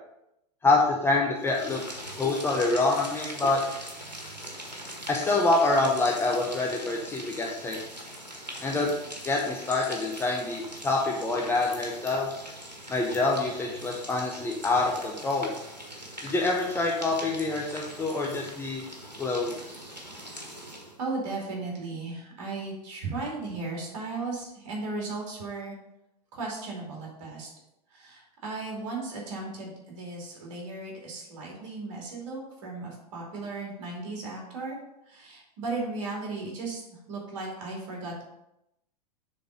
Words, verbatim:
Half the time the pet looked totally wrong on me, but I still walk around like I was ready for a significant change. And don't get me started in trying the choppy boy band hairstyle. My gel usage was honestly out of control. Did you ever try copying the hairstyle too, or just the clothes? Oh, definitely. I tried hairstyles, and the results were questionable at best. I once attempted this layered, slightly messy look from a popular nineties actor, but in reality, it just looked like I forgot